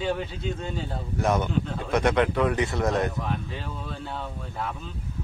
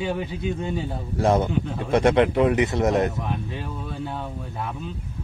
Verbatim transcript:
അപേക്ഷിച്ച് ഇത് തന്നെ ലാഭം ലാഭം ഇപ്പോഴത്തെ പെട്രോൾ ഡീസൽ വില ലാഭം